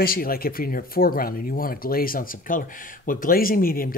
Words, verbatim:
especially like if you're in your foreground and you want to glaze on some color. What glazing medium does